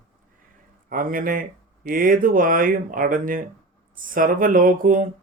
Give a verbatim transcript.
അങ്ങനെ ഏതു വായും അടഞ്ഞ് സർവ്വലോകവും